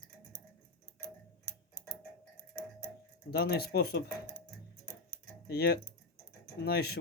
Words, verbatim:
Даний спосіб є найшвидший.